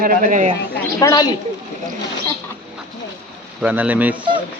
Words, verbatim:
प्रणाली प्रणाली मिस